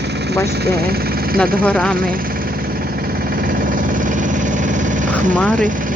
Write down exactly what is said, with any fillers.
Бачите, над горами хмари.